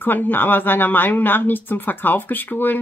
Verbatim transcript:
konnten aber seiner Meinung nach nicht zum Verkauf gestohlen